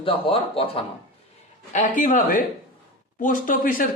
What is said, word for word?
হওয়ার কথা নয়। একইভাবে পোস্ট অফিসের